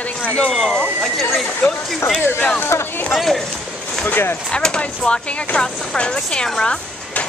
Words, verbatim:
Getting ready. No, I get ready. Don't you dare, man. Don't you dare. Okay. Everybody's walking across the front of the camera.